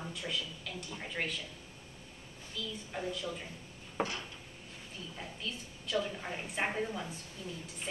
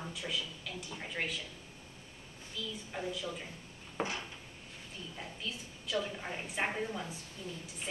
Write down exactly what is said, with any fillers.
malnutrition and dehydration. These are the children. The, uh, these children are exactly the ones we need to save.